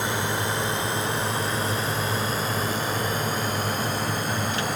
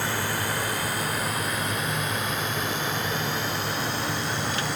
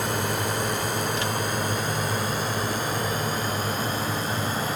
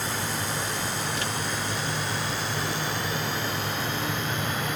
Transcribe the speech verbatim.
(no speech)